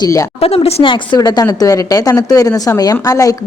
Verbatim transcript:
Taste ഇല്ല. അപ്പൊ നമ്മുടെ സ്നാക്സ് ഇവിടെ തണുത്ത് വരട്ടെ. തണുത്ത് വരുന്ന സമയം ആ ലൈക്ക്